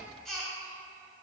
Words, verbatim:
(no speech)